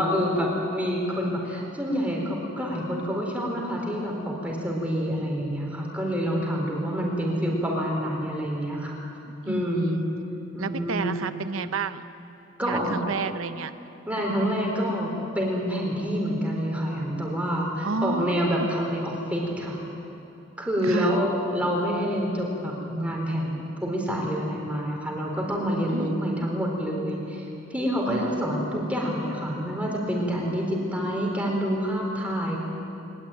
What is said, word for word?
ดูแบบมีคนแบบส่วนใหญ่เขาก็หลายคนเขาก็ชอบนะคะที่แบบออกไปเซอร์เวย์อะไรอย่างเงี้ยค่ะก็เลยลองทำดูว่ามันเป็นฟิลประมาณไหนอะไรอย่างเงี้ยค่ะอืมอืมอืแล้วพี่แต่ล่ะคะมเป็นไงบ้างก็ งานครั้งแรกอะไรเงี้ยงานครั้งแรกก็เป็นแผนที่เหมือนกันเลยค่ะแอมแต่ว่าอ๋อออกแนวแบบทำในออฟฟิศค่ะคือค่ะแล้วเราไม่ได้เรียนจบแบบงานแผนภูมิศาสตร์หรืออะไรมาอะค่ะเราก็ต้องมาเรียนอืมรู้ใหม่ทั้งหมดเลยพี่เขาก็จะสอนทุกอย่างเลยค่ะไม่ว่าจะเป็นการดิจิไตล์การดูภาพถ่าย